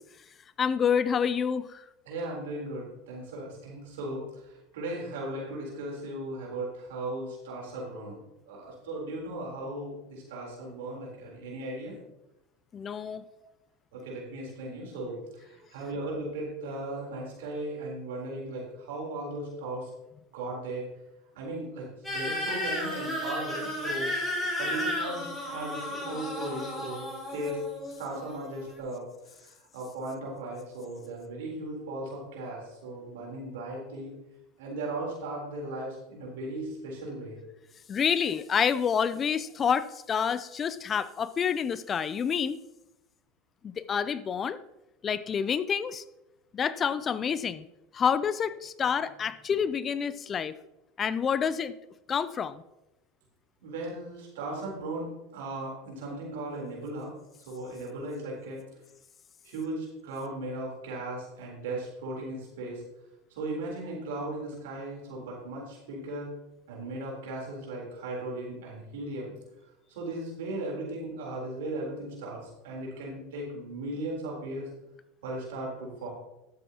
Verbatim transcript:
I'm good. How are you? Yeah, I'm doing good. Thanks for asking. So, today I would like to discuss you about how stars are born. Uh, so, do you know how the stars are born? Like, any, any idea? No. Okay, let me explain you. So, have you ever looked at the night sky and wondering like how all those stars got there? I mean, like there are so many and far away. So, but each one has its own story. So, there's stars are not just uh, a point of light, so they are very huge balls of gas so burning brightly, and they all start their lives in a very special way. Really, I've always thought stars just have appeared in the sky. You mean, they, are they born? Like living things? That sounds amazing. How does a star actually begin its life? And where does it come from? Well, stars are born uh, in something called a nebula. So a nebula is like a huge cloud made of gas and dust floating in space. So imagine a cloud in the sky, so but much bigger and made of gases like hydrogen and helium. So this is where everything uh, this is where everything starts, and it can take millions of years for a star to form.